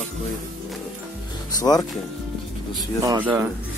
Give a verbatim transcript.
сварки. А, да.